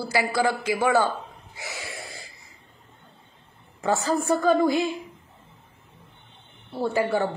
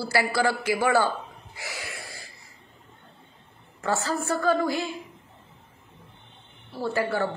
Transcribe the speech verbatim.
तांकर केवल प्रशंसक नुहे, मु तांकर